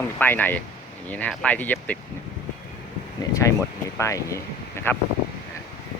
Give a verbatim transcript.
มีป้ายในอย่างนี้นะฮะป้ายที่เย็บติดเนี่ยใช่หมดมีป้ายอย่างนี้นะครับ